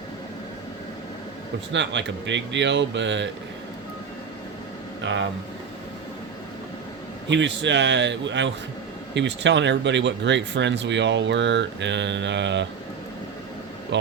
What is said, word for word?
It's not like a big deal, but um, he was uh, I, he was telling everybody what great friends we all were, and uh,